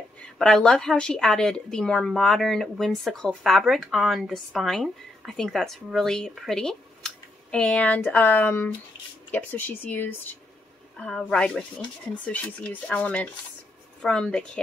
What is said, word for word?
But I love how she added the more modern whimsical fabric on the spine. I think that's really pretty. And, um, yep, so she's used uh, Ride With Me. And so she's used elements from the kit.